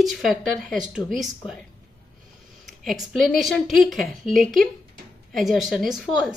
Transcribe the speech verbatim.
Each factor has to be squared. Explanation ठीक है, लेकिन assertion is false.